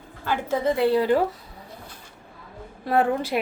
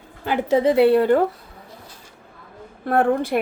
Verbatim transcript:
അടുത്തത് ദേ ഒരു maroon shade.